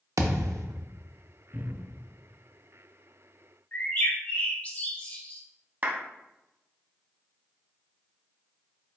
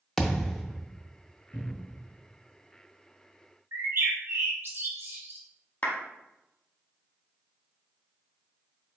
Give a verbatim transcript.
(no speech)